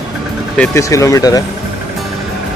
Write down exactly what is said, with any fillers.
तैंतीस किलोमीटर है।